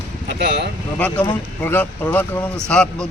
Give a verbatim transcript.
आता प्रभाग क्रमांक प्रभाग क्रमांक सात